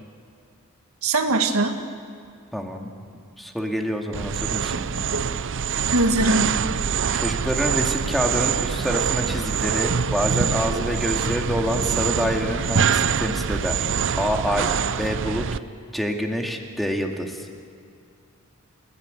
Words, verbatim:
Sen başla. Tamam. Soru geliyor o zaman, hazır mısın? Hazırım. Çocukların resim kağıdının üst tarafına çizdikleri, bazen ağzı ve gözleri de olan sarı dairenin hangisini temsil eder? A. Ay, B. Bulut, C. Güneş, D. Yıldız.